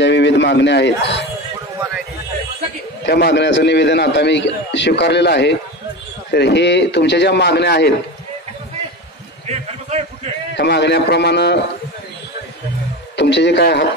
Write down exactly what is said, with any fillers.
विविध मागण्या आहेत त्या मागण्याचं निवेदन आता मी स्वीकारलेलं आहे। तर हे तुमच्या ज्या मागण्या आहेत त्या मागण्याप्रमाणे तुमचे जे काय